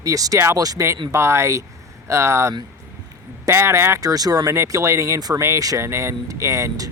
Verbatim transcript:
the establishment and by um, bad actors who are manipulating information and and